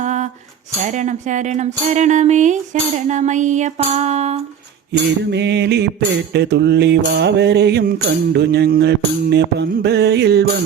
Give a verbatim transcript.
ശരണം ശരണം ശരണമേ ശരണമയ്യപ്പ. എരുമേലിപ്പേട്ട തുള്ളി വാവരെയും കണ്ടു ഞങ്ങൾ പുണ്യ പമ്പയിൽ വന്നു.